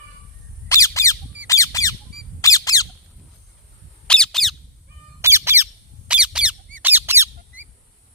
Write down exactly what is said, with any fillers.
(no speech)